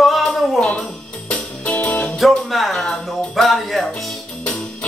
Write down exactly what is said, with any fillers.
I'm a woman and don't mind nobody else.